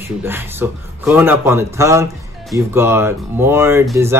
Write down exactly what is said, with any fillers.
you guys. So going up on the tongue, you've got more design.